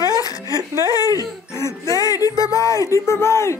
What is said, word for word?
Weg! Nee! Nee, niet bij mij! Niet bij mij!